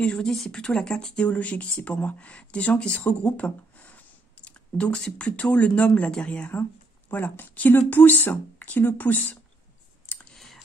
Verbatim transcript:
Et je vous dis, c'est plutôt la carte idéologique ici pour moi. Des gens qui se regroupent. Donc, c'est plutôt le nom là derrière. Hein. Voilà. Qui le pousse. Qui le pousse.